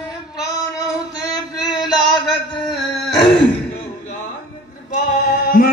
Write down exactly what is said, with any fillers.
प्राणों ते लागत